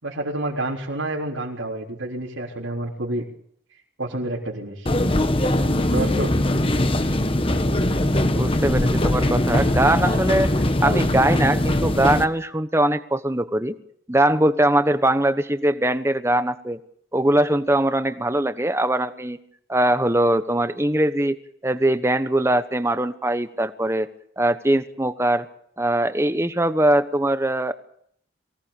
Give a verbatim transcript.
বা সাথে তোমার গান শোনা এবং গান গাওয়া, এই দুটা জিনিসই আসলে আমার খুবই পছন্দের একটা জিনিস। বুঝতে পেরেছি তোমার কথা। গান আসলে আমি গাই না, কিন্তু গান আমি শুনতে অনেক পছন্দ করি। গান বলতে আমাদের বাংলাদেশি যে ব্যান্ডের গান আছে ওগুলা শুনতে আমার অনেক ভালো লাগে। আবার আমি আহ হলো তোমার ইংরেজি আহ, যে ব্যান্ড গুলা আছে, মারুন ফাইভ, তারপরে চেইন স্মোকার, এই এইসব আহ, তোমার